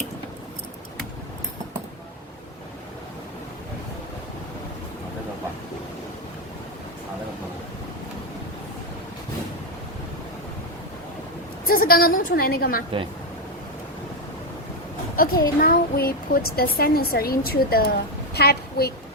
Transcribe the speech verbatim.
这个吧，拿这个头。这是刚刚弄出来那个吗？对。Okay, now we put the silencer into the pipe we